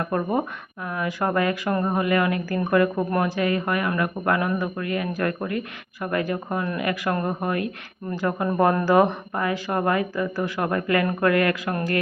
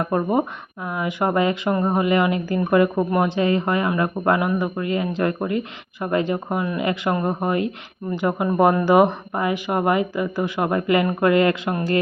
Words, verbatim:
করব। সবাই একসঙ্গে হলে অনেক দিন পরে খুব মজাই হয়, আমরা খুব আনন্দ করি, এনজয় করি সবাই যখন একসঙ্গে হই। যখন বন্ধ পায় সবাই তো সবাই প্ল্যান করে একসঙ্গে